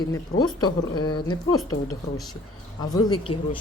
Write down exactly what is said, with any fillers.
Не просто, не просто от гроші, а великі гроші.